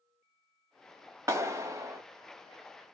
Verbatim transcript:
(no speech)